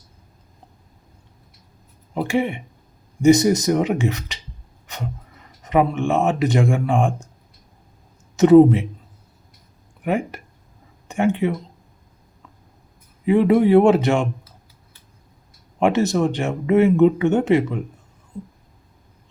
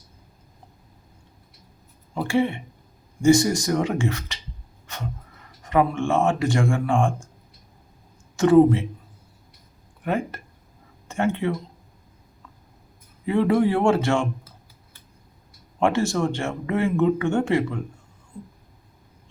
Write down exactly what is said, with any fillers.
Okay, this is your gift f- from Lord Jagannath through me. Right? Thank you. You do your job. What is our job? Doing good to the people.